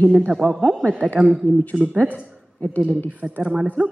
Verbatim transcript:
ይህንን ተቋቁሞ መጠቀም የሚችሉበት እድል እንዲፈጠር ማለት ነው።